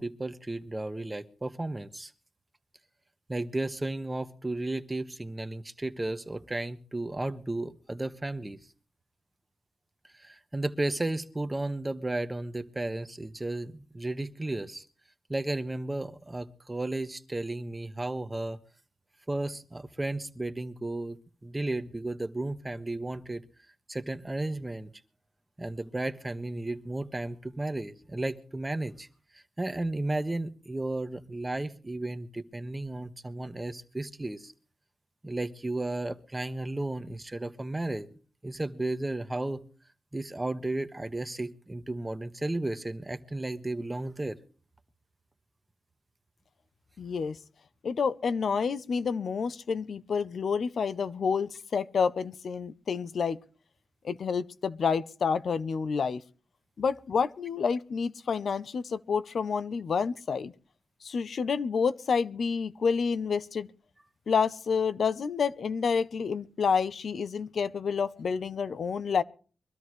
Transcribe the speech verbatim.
people treat dowry like performance, like they're showing off to relatives, signaling status, or trying to outdo other families. And the pressure is put on the bride on their parents is just ridiculous. Like I remember a college telling me how her first uh, friend's wedding go delayed because the broom family wanted certain arrangement and the bride family needed more time to marriage like to manage. And, and imagine your life event depending on someone else's wish list, like you are applying a loan instead of a marriage. It's a bizarre how these outdated ideas seep into modern celebration, acting like they belong there. Yes, it o- annoys me the most when people glorify the whole setup and say things like it helps the bride start her new life. But what new life needs financial support from only one side? So shouldn't both sides be equally invested? Plus, uh, doesn't that indirectly imply she isn't capable of building her own life?